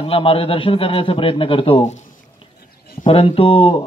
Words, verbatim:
चांगला मार्गदर्शन करण्याचा प्रयत्न करतो, परंतु